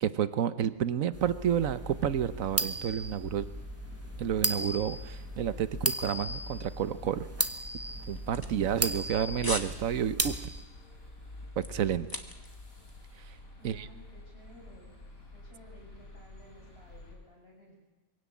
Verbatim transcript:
que fue con el primer partido de la Copa Libertadores. Entonces lo inauguró, lo inauguró el Atlético Bucaramanga contra Colo Colo. Un partidazo, yo fui a vérmelo al estadio y uff, fue excelente. Eh,